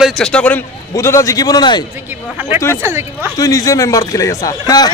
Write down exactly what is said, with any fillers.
চেষ্টা কৰিম বুদ্ধতা জিকিব না নাই তুই নিজে মেম্বাৰত খেলাই আছা